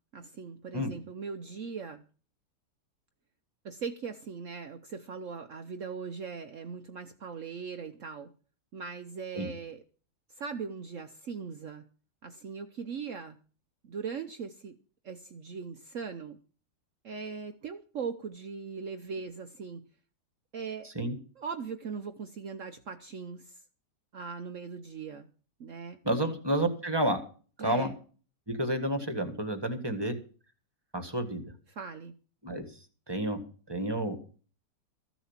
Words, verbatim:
Assim, por Hum. exemplo, o meu dia eu sei que, assim, né, o que você falou, a a vida hoje é é muito mais pauleira e tal, mas, Sim. eh, sabe um dia cinza? Assim, eu queria, durante esse esse dia insano, eh, ter um pouco de leveza, assim. É, Sim. óbvio que eu não vou conseguir andar de patins, ah, no meio do dia, né. Nós vamos nós vamos chegar lá, É. calma, dicas ainda não chegando, tô tentando entender a sua vida, Fale. mas tenho tenho